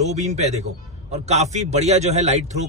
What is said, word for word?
low beam पे देखो, और काफी बढ़िया जो है लाइट थ्रो